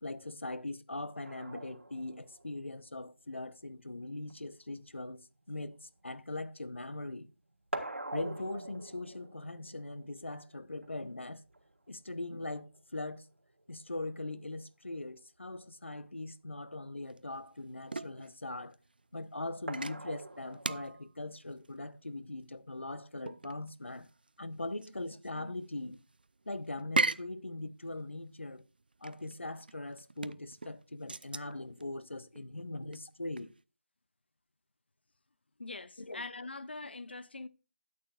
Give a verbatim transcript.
like societies often embedded the experience of floods into religious rituals, myths, and collective memory, reinforcing social cohesion and disaster preparedness. Studying like floods historically illustrates how societies not only adapt to natural hazard but also leverage them for agricultural productivity, technological advancement, and political stability, like demonstrating the dual nature of disaster as both destructive and enabling forces in human history. Yes, and another interesting